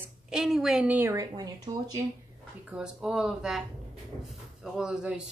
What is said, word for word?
anywhere near it when you're torching, because all of that, all of those